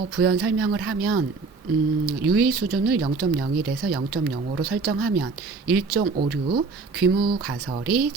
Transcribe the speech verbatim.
부연 설명을 하면 음, 유의 수준을 영 점 영일에서 영 점 영오로 설정하면 일종 오류, 귀무가설이